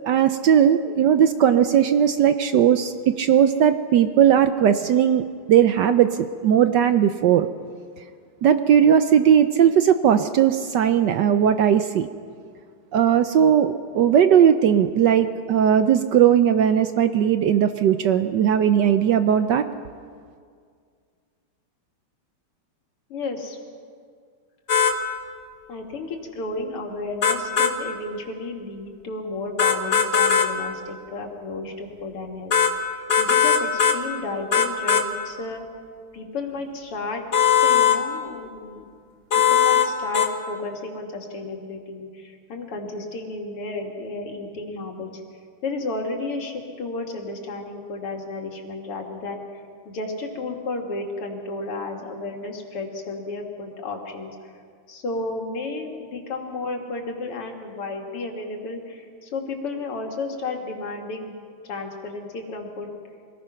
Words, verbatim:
Uh, still, you know, this conversation is like shows it shows that people are questioning their habits more than before. That curiosity itself is a positive sign, uh, what I see. Uh, so where do you think like uh, this growing awareness might lead in the future? You have any idea about that? Yes, I think its growing awareness could eventually lead to a more balanced and realistic approach to food and health. Instead of extreme dieting trends, uh, people might start, uh, you know, um, people might start focusing on sustainability and consisting in their uh, eating habits. There is already a shift towards understanding food as nourishment rather than just a tool for weight control. As awareness spreads, healthier food options so may become more affordable and widely available. So people may also start demanding transparency from food